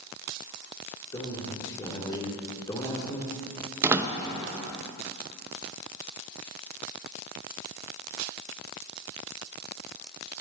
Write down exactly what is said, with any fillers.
Dans la